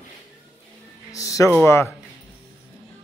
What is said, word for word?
So, uh,